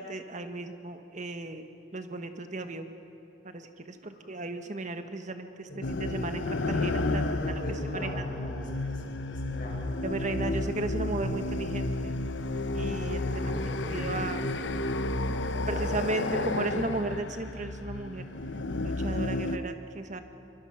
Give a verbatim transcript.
ahí mismo eh, los boletos de avión, para si quieres, porque hay un seminario precisamente este fin de semana en Cartagena, la, la que estoy manejando. Ya, mi reina, yo sé que eres una mujer muy inteligente y en definitiva, precisamente como eres una mujer del centro, eres una mujer luchadora, guerrera, que sabe